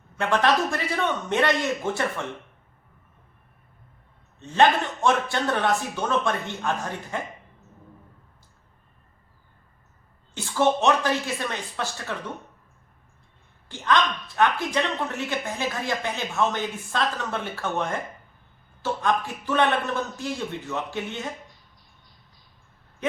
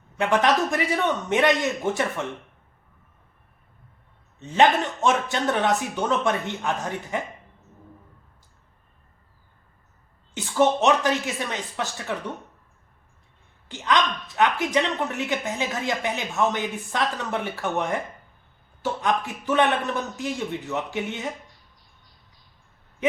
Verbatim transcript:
मैं बता दूं परिजनों, मेरा ये गोचर फल लग्न और चंद्र राशि दोनों पर ही आधारित है। इसको और तरीके से मैं स्पष्ट कर दूं कि आप आपकी जन्म कुंडली के पहले घर या पहले भाव में यदि सात नंबर लिखा हुआ है तो आपकी तुला लग्न बनती है। ये वीडियो आपके लिए है।